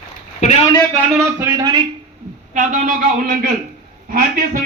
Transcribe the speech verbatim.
पर्यावरणीय कानून और संवैधानिक प्रावधानों का उल्लंघन, भारतीय